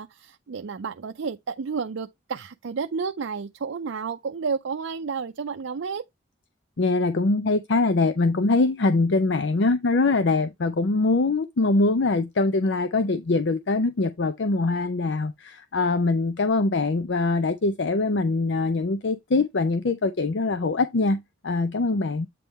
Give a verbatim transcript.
để mà bạn có thể tận hưởng được cả cái đất nước này, chỗ nào cũng đều có hoa anh đào để cho bạn ngắm hết. Nghe là cũng thấy khá là đẹp, mình cũng thấy hình trên mạng á, nó rất là đẹp và cũng muốn mong muốn là trong tương lai có dịp dịp được tới nước Nhật vào cái mùa hoa anh đào. Ờ, mình cảm ơn bạn và đã chia sẻ với mình, ờ, những cái tip và những cái câu chuyện rất là hữu ích nha. Ờ, cảm ơn bạn.